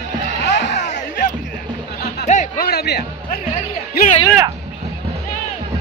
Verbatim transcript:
டேய் வாங்கடா அப்படியே. இல்லடா இல்லடா.